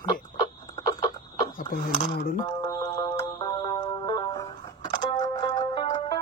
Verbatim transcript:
आपण हे मॉड्यूल